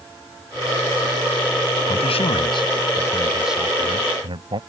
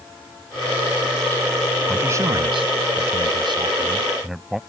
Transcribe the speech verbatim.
Don't be serious, the stranger said to him, and it won't